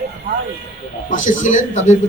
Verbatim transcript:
পাশে ছিলেন, তাদের